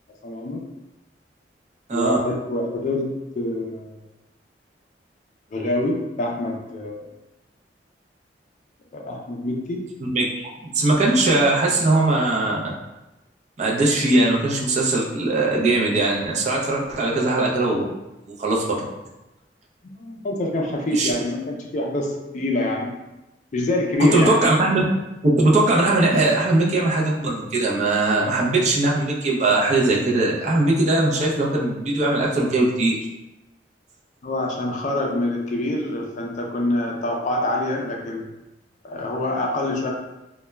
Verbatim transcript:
فاهم قصدي؟ اه. وح- وحضرت آه، الغاوي بتاع احمد آه، احمد مكي. بس ما كانش حاسس ان هو ما ما قداش فيه يعني، ما كانش مسلسل جامد يعني. الصراحه اتفرجت على كذا حلقه كده و- وخلاص برضه. المسلسل كان خفيف مش يعني، ما كانش فيه احداث تقيله يعني، مش زي الكبير كنت يعني. متوقع من احمد كنت متوقع من احمد احمد مكي يعمل حاجه اكبر من كده. ما ما حبيتش ان احمد مكي يبقى حاجه زي كده. احمد مكي ده انا شايف لو كان بيدو يعمل اكتر من كده بكتير. هو عشان خرج من الكبير فانت كنا توقعات عاليه، لكن آه، هو اقل شويه